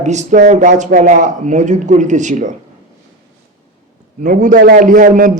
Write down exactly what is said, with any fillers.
বিস্তর গাছপালা মজুদ করিতেছিল। নগুদালা লিহার মধ্যে